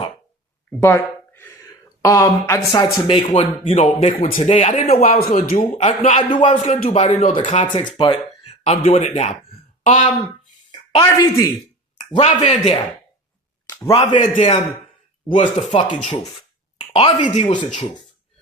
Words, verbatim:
But um, I decided to make one, you know, make one today. I didn't know what I was going to do. I, no, I knew what I was going to do, but I didn't know the context, but I'm doing it now. Um, R V D, Rob Van Dam. Rob Van Dam was the fucking truth. R V D was the truth.